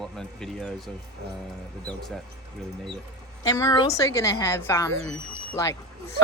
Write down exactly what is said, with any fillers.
videos of uh, the dogs that really need it. And we're also going to have um, like